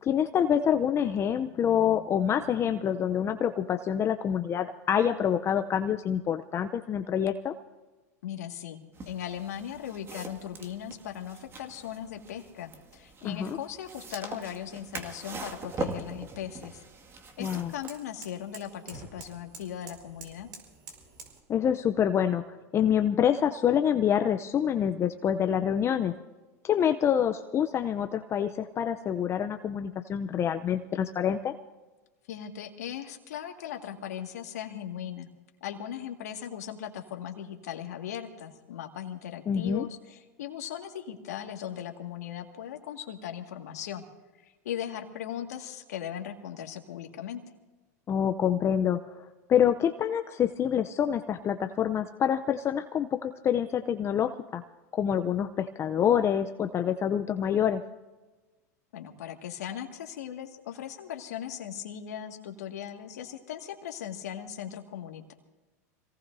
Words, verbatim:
¿Tienes tal vez algún ejemplo o más ejemplos donde una preocupación de la comunidad haya provocado cambios importantes en el proyecto? Mira, sí, en Alemania reubicaron turbinas para no afectar zonas de pesca y en Ajá. Escocia ajustaron horarios de instalación para proteger las especies. Estos Wow. cambios nacieron de la participación activa de la comunidad. Eso es súper bueno. En mi empresa suelen enviar resúmenes después de las reuniones. ¿Qué métodos usan en otros países para asegurar una comunicación realmente transparente? Fíjate, es clave que la transparencia sea genuina. Algunas empresas usan plataformas digitales abiertas, mapas Ujú. interactivos y buzones digitales donde la comunidad puede consultar información y dejar preguntas que deben responderse públicamente. Oh, comprendo. Pero, ¿qué tan accesibles son estas plataformas para personas con poca experiencia tecnológica, como algunos pescadores o tal vez adultos mayores? Bueno, para que sean accesibles, ofrecen versiones sencillas, tutoriales y asistencia presencial en centros comunitarios.